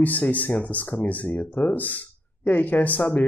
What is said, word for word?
seiscentas camisetas, e aí quer saber